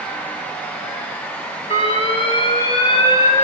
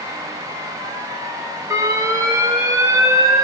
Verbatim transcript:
(no speech)